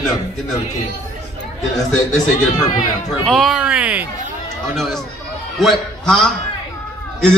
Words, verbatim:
No, get another kid. Get, let's, say, let's say get a purple now. Purple. Orange. Oh no, it's what? Huh?